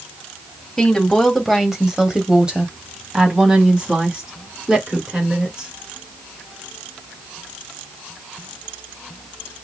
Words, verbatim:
Clean and boil the brains in salted water. Add one onion sliced. Let cook ten minutes.